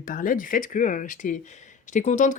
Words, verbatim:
parlais du fait que euh, j'étais j'étais contente que